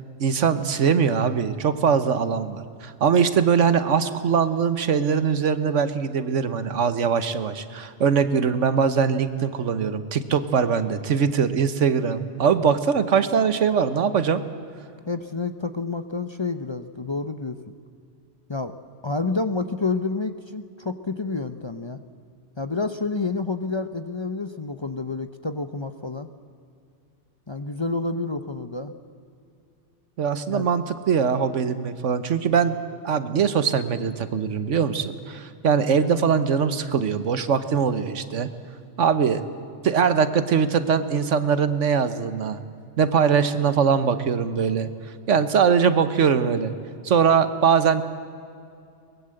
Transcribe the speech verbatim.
İnsan silemiyor abi. Çok fazla alan var. Ama işte böyle hani az kullandığım şeylerin üzerine belki gidebilirim hani az yavaş yavaş. Örnek veriyorum ben bazen LinkedIn kullanıyorum. TikTok var bende. Twitter, Instagram. Abi baksana kaç tane şey var. Ne yapacağım? Hepsine takılmaktan şey biraz da doğru diyorsun. Ya harbiden vakit öldürmek için çok kötü bir yöntem ya. Ya biraz şöyle yeni hobiler edinebilirsin bu konuda böyle kitap okumak falan. Yani güzel olabilir o konuda. Ya aslında Yani mantıklı ya hobi edinmek falan. Çünkü ben abi niye sosyal medyada takılıyorum biliyor musun? Yani evde falan canım sıkılıyor. Boş vaktim oluyor işte. Abi t- her dakika Twitter'dan insanların ne yazdığına, ne paylaştığına falan bakıyorum böyle. Yani sadece bakıyorum öyle. Sonra bazen